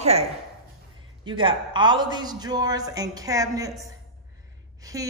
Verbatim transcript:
Okay, you got all of these drawers and cabinets here.